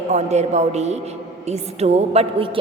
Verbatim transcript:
on their body is true, but we can